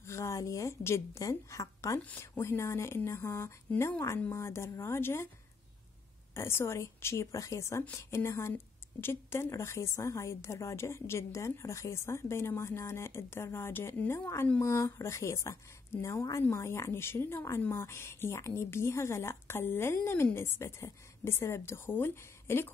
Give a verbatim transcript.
غالية جدا حقا، وهنا إنها نوعا ما دراجة آه سوري تشيب رخيصة، إنها جدا رخيصة هاي الدراجة جدا رخيصة، بينما هنا الدراجة نوعا ما رخيصة. نوعا ما يعني شنو نوعا ما؟ يعني بيها غلاء، قللنا من نسبتها بسبب دخول